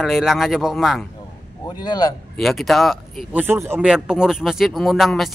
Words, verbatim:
lelang aja Pak Umang. Oh, dilelang. Ya kita usul biar pengurus masjid mengundang masjid.